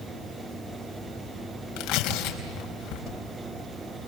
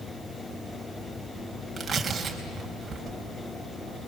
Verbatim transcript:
(no speech)